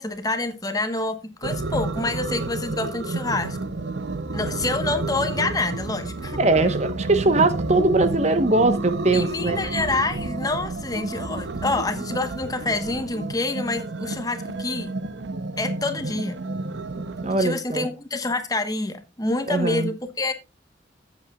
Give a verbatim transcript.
Santa Catarina, de Florianópolis, coisa pouco, mas eu sei que vocês gostam de churrasco. Não, se eu não tô enganada, lógico. É, acho que churrasco todo brasileiro gosta, eu penso, em Minas né? Gerais, nossa, gente, ó, ó, a gente gosta de um cafezinho, de um queijo, mas o churrasco aqui é todo dia. Olha tipo assim, só. Tem muita churrascaria, muita uhum. mesmo, porque